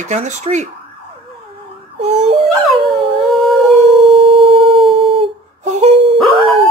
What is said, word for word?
down the street.